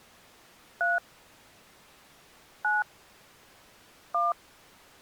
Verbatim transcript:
(no speech)